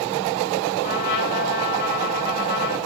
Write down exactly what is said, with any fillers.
(no speech)